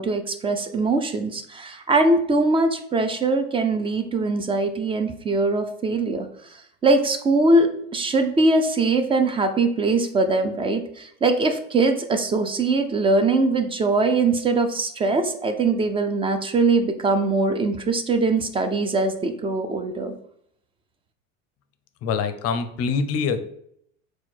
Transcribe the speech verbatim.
to express emotions. And too much pressure can lead to anxiety and fear of failure. Like, school should be a safe and happy place for them, right? Like, if kids associate learning with joy instead of stress, I think they will naturally become more interested in studies as they grow older. Well, I completely